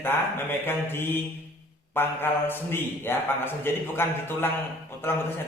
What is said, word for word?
kita memegang di pangkal sendi ya, pangkal sendi. Jadi bukan di tulang tulang betisnya,